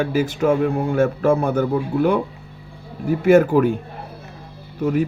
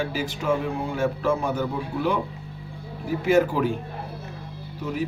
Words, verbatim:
Desktop এবং laptop মাদারবোর্ডগুলো repair করি। তো